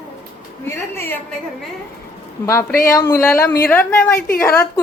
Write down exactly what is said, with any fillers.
Mirror नाही आपल्या घर में. बापरे, या मुलाला मिरर नाही माहिती घरात